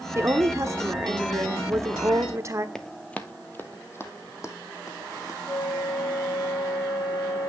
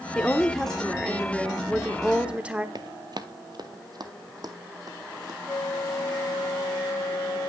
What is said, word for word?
The only customer in the room was an old retired